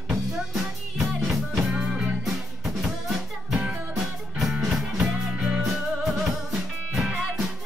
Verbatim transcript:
(no speech)